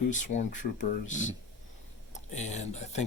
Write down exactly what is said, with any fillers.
two swarm troopers, mm. and I think